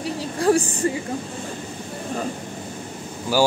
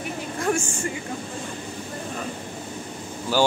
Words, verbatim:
Никого с